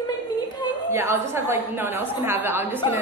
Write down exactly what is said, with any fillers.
Yeah, I'll just have like, no one else can have it. I'm just gonna